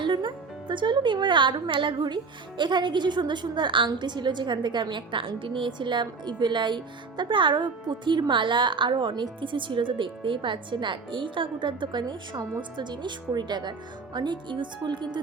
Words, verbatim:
ভালো না? তো চলুন এবারে আরও মেলা ঘুরি। এখানে কিছু সুন্দর সুন্দর আংটি ছিল, যেখান থেকে আমি একটা আংটি নিয়েছিলাম, ইভেলাই, তারপরে আরও পুঁথির মালা, আরও অনেক কিছু ছিল, তো দেখতেই পাচ্ছেন। আর এই কাকুটার দোকানে সমস্ত জিনিস কুড়ি টাকার, অনেক ইউজফুল কিন্তু